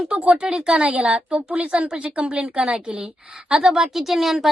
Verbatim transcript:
तो कोठडीत का नाही गेला, तो पोलिसांपाशी कंप्लेंट का नाही केली? आता बाकीचे ज्ञान